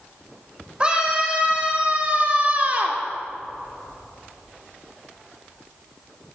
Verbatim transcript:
(no speech)